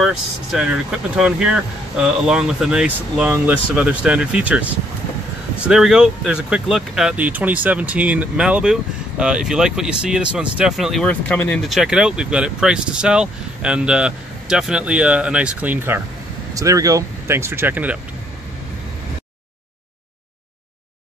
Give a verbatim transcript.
Standard equipment on here, uh, along with a nice long list of other standard features. So there we go. There's a quick look at the twenty seventeen Malibu. Uh, if you like what you see, this one's definitely worth coming in to check it out. We've got it priced to sell, and uh, definitely a, a nice clean car. So there we go. Thanks for checking it out.